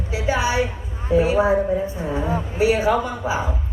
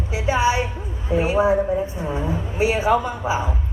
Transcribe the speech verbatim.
เสียดายเดี๋ยวว่าจะไปรักษาเมียเขาบ้างเปล่า